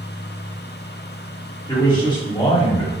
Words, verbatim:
It was just lying there.